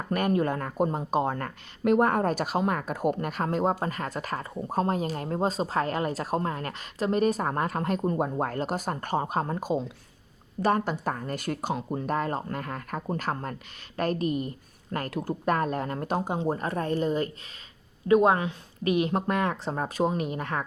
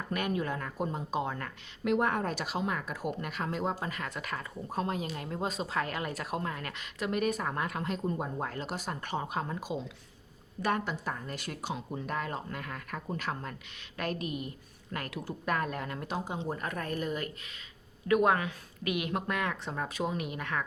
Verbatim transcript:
แน่นอยู่แล้วนะคนมังกรน่ะไม่ว่าอะไรจะเข้ามากระทบนะคะไม่ว่าปัญหาจะถาโถมเข้ามายังไงไม่ว่าเซอร์ไพรส์อะไรจะเข้ามาเนี่ยจะไม่ได้สามารถทำให้คุณหวั่นไหวแล้วก็สั่นคลอนความมั่นคงด้านต่างๆในชีวิตของคุณได้หรอกนะคะถ้าคุณทำมันได้ดีในทุกๆด้านแล้วนะไม่ต้องกังวลอะไรเลยดวงดีมากๆสำหรับช่วงนี้นะคะ